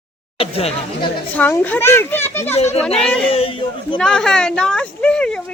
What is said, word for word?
সাংঘাতিক মানে না, হ্যাঁ না আসলে